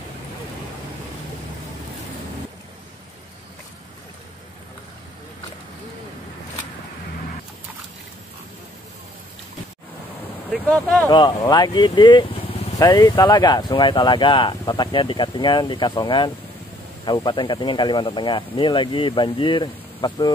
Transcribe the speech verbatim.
Tuh, lagi di Sei Talaga, Sungai Talaga, letaknya di Katingan, di Kasongan, Kabupaten Katingan, Kalimantan Tengah. Ini lagi banjir, pas tuh